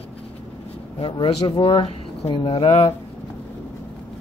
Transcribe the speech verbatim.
That reservoir, clean that out.